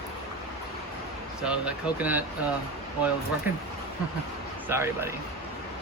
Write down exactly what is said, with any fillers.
So that coconut uh, oil is working. Sorry, buddy.